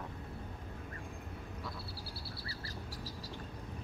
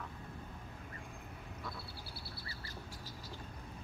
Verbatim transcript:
(no speech)